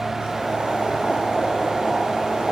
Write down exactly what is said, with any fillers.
(no speech)